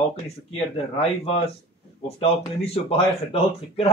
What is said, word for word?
dalk in die verkeerde ry was of dalk nou nie so baie geduld gekry